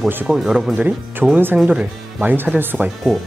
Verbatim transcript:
보시고 여러분들이 좋은 생두를 많이 찾을 수가 있고